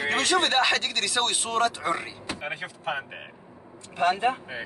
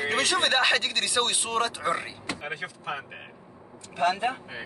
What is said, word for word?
نبي نشوف اذا احد يقدر يسوي صورة عري. انا شفت باندا. باندا؟